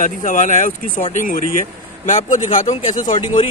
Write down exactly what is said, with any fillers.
सवाल आया, उसकी सॉर्टिंग हो रही है। मैं आपको दिखाता हूँ कैसे सॉर्टिंग हो रही है।